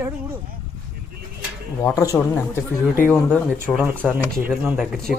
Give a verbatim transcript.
Water చూడండి ఎంత ప్యూరిటీగా ఉందో మీరు చూడండి ఒకసారి. నేను చూపిస్తున్నాను దగ్గర.